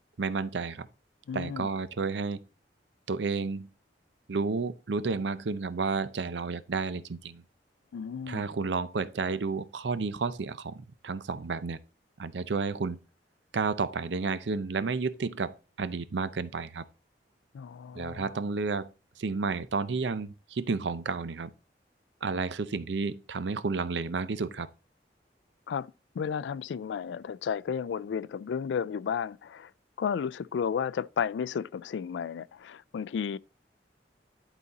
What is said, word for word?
ไม่มั่นใจครับ อืแต่ก็ม ช่วยให้ตัวเองรู้ รู้ตัวเองมากขึ้นครับว่า ใจเราอยากได้อะไรจริง อืๆ ถ้าม คุณลองเปิดใจดูข้อดีข้อเสียของทั้ง สอง แบบเนี่ย อาจจะช่วยให้คุณก้าวต่อไปได้ง่ายขึ้น และไม่ยึดติดกับอดีตมากเกินไปครับ อ๋แล้วถ้าต้องอ เลือกสิ่งใหม่ตอนที่ยังคิดถึงของเก่าเนี่ยครับ อะไรคือสิ่งที่ทำให้คุณลังเลมากที่สุดครับ? ครับ เวลาทำสิ่งใหม่อะ แต่ใจก็ยังวนเวียนกับเรื่องเดิมอยู่บ้าง ก็รู้สึกกลัวว่าจะไปไม่สุดกับสิ่งใหม่เนี่ย บางที